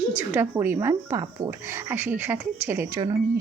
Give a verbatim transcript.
কিছুটা পরিমাণ পাঁপড়, আর সেই সাথে ছেলের জন্য নিয়ে